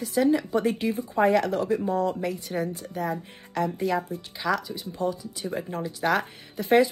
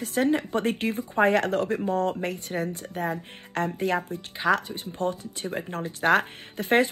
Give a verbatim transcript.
but they do require a little bit more maintenance than um, the average cat, so it's important to acknowledge that. The first